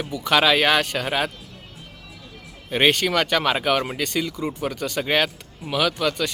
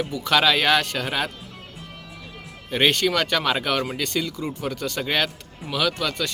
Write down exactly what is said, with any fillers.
बुखारा या शहरात रेशीमाच्या मार्गावर म्हणजे सिल्क रूटवरचं सगळ्यात महत्त्वाचं